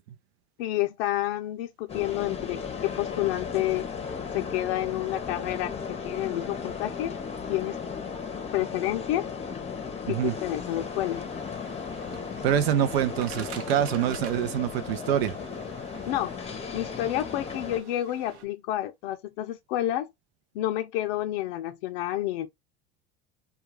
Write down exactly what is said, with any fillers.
Si están discutiendo entre qué postulante se queda en una carrera que tiene el mismo puntaje, tienes preferencia y te interesa la escuela. Pero ese no fue entonces tu caso, ¿no? Esa, esa no fue tu historia. No, mi historia fue que yo llego y aplico a todas estas escuelas, no me quedo ni en la nacional ni en